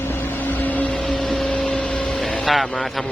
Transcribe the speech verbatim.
แต่ถ้ามาทำ